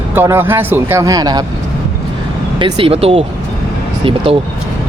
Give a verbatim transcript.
กนห้าศูนย์เก้าห้านะครับเป็นสี่ประตูสี่ประตู